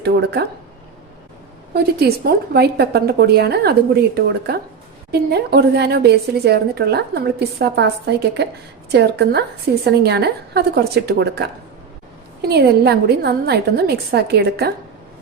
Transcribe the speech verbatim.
ഇട്ട് കൊടുക്കാം. ഒരു ടീസ്പൂൺ വൈറ്റ് പെപ്പറിൻ്റെ പൊടിയാണ്, അതും കൂടി ഇട്ട് കൊടുക്കാം. പിന്നെ ഒറിഗാനോ ബേസിൽ ചേർന്നിട്ടുള്ള നമ്മൾ പിസ്സ പാസ്തയ്ക്കൊക്കെ ചേർക്കുന്ന സീസണിങ് ആണ്, അത് കുറച്ചിട്ട് കൊടുക്കാം. ഇനി ഇതെല്ലാം കൂടി നന്നായിട്ടൊന്ന് മിക്സ് ആക്കി എടുക്കാം.